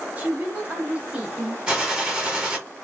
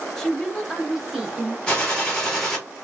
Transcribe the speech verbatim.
She wriggled on her seat and